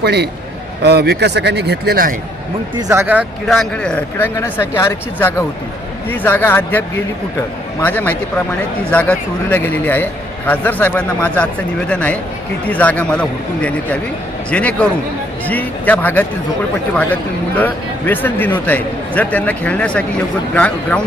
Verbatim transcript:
पण विकासकांनी घेतलेला आहे. मग ती जागा क्रीडांगण क्रीडांगणासाठी आरक्षित जागा होती, ती जागा अद्याप गेली कुठं? माझ्या माहितीप्रमाणे ती जागा चोरीला गेलेली आहे. खासदार साहेबांना माझं आजचं निवेदन आहे की ती जागा मला हुडकून देण्यात यावी, जेणेकरून जी त्या भागातील झोपडपट्टी भागातील मुलं व्यसन दिन होत आहेत, जर त्यांना खेळण्यासाठी योग्य ग्रा ग्राउंड